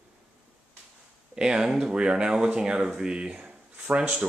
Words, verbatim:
And we are now looking out of the French door.